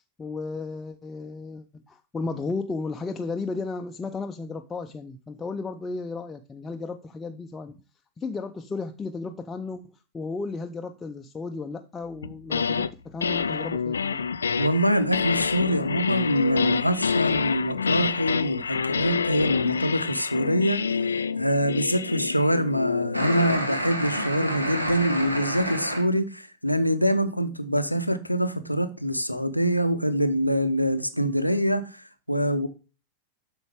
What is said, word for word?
و... والمضغوط والحاجات الغريبه دي انا سمعت عنها بس ما جربتهاش يعني. فانت قول لي برضو ايه رايك يعني، هل جربت الحاجات دي؟ سواء اكيد جربت السوري، احكي لي تجربتك عنه وقول لي هل جربت السعودي ولا لا، ولو تجربتك عنه ممكن تجربه فين. والله الأكل السوري عموما من أشهر المطاعم والأكلات هي المطابخ السورية. آه، بالذات في الشاورما، أنا بحب الشاورما جدا وبالذات السوري، لأني دايما كنت بسافر كده فترات للسعودية وللإسكندرية